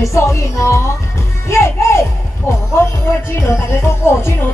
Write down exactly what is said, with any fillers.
收益哦，耶耶！哦，我我去了，大家讲哦，去了。